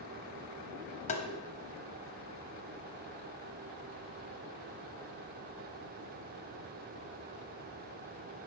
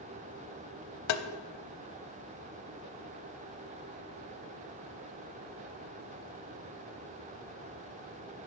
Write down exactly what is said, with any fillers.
(no speech)